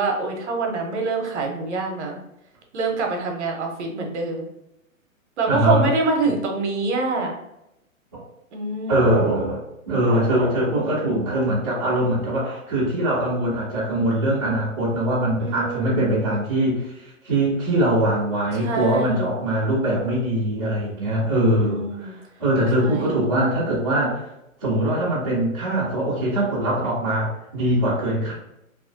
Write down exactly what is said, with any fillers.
ว่าโอ๊ยถ้าวันนั้นไม่เริ่มขายหมูย่างนะเริ่มกลับไปทำงานออฟฟิศเหมือนเดิมเราก็คงไม่ได้มาถึงตรงนี้อ่ะอืเออมเออเธอเธอพูดก็ถูกคือเหมือนกับอารมณ์เหมือนกับว่าคือที่เรากังวลอาจจะกังวลเรื่องอนาคตนะว่ามันอือาจจะไม่เป็นไปตามมที่ที่ที่เราวางไว้ใชกลัวว่ามันจะออก่มารูปแบบไม่ดีอะไรอย่างเงี้ยเอออืมเออแต่เธอใช่พูดก็ถูกว่าถ้าเกิดว่าสมมุติว่าถ้ามันเป็นถ้าสมมติว่าโอเคถ้าผลลัพธ์มันออกมาดีกว่าเกิน